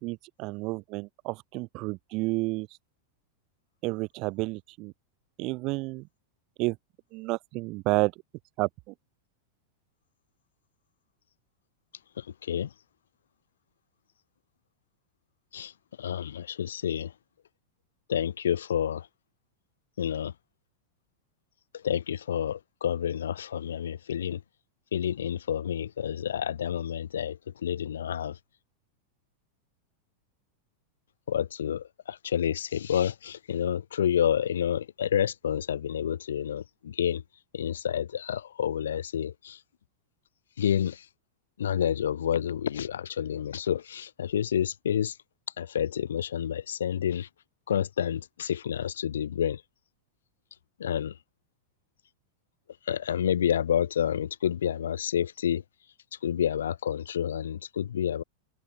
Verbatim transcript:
speech and movement often produce irritability, even if nothing bad is happening. Okay. Um, I should say thank you for you know thank you for covering up for me. I mean, filling filling in for me because at that moment I totally did not have what to actually say. But you know, through your you know response, I've been able to you know gain insight, uh, or will I say, gain knowledge of what you actually mean. So I should say space affects emotion by sending constant signals to the brain, and, uh, and maybe about um, it could be about safety, it could be about control, and it could be about